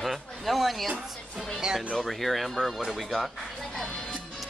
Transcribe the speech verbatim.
Huh? No onions. And, and over here, Amber, what do we got?